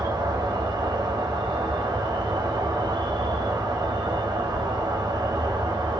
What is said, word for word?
(no speech)